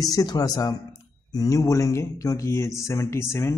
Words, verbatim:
इससे थोड़ा सा न्यू बोलेंगे क्योंकि ये सेवेंटी सेवन